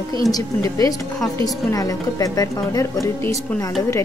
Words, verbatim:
இஞ்சி பூண்டு paste, half teaspoon அளவுக்கு பெப்பர் பவுடர், ஒரு டீஸ்பூன் அளவு